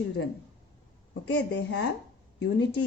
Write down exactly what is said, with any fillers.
children. Okay, they have unity